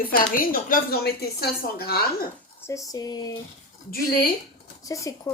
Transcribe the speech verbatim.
de farine. Donc là, vous en mettez cinq cents grammes. Ça, c'est... Du lait. Ça, c'est quoi?